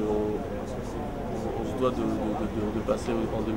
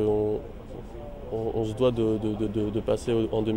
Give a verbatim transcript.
On, on, on se doit de, de, de, de passer en deux mille